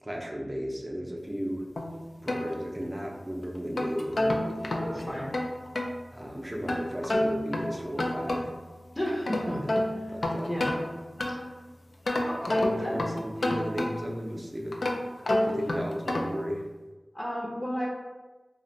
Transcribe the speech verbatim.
classroom based, and there's a few programs I cannot remember the name. Uh, I'm sure my professor would be disqualified. But, uh, yeah.